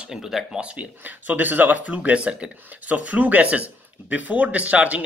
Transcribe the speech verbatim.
into the atmosphere. So this is our flue gas circuit. So flue gases, before discharging